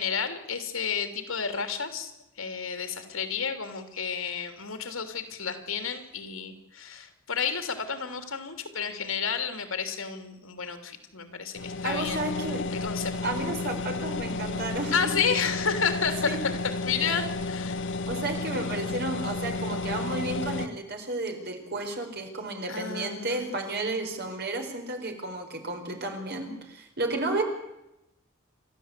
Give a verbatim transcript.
general, ese tipo de rayas eh, de sastrería, como que muchos outfits las tienen y por ahí los zapatos no me gustan mucho, pero en general me parece un, un buen outfit, me parece que está Algo, bien ¿sabes qué? el concepto. A mí los zapatos me encantaron. ¿Ah, sí? Sí. Mira. O sea, es que me parecieron, o sea, como que va muy bien con el detalle de, del cuello, que es como independiente, el pañuelo y el sombrero, siento que como que completan bien. Lo que no ven